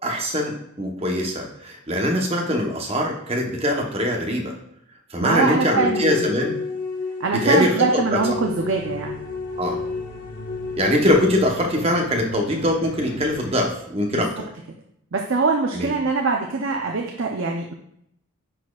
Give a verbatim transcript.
أحسن وكويسة، لأن أنا سمعت إن الأسعار كانت بتعلى بطريقة غريبة، آه، فمعنى إن أنتِ أنا عملتيها فعلًا زمان أنا بيتهيأ لي فعلًا طلعت الخطوة من طلعت عنق صح. الزجاجة يعني. آه. يعني أنتِ لو كنتِ اتأخرتِ فعلًا كان التوضيب دوّة ممكن يتكلف الضعف ويمكن أكتر. بالضبط كده. بس هو المشكلة إن إمم. أنا بعد كده قابلت يعني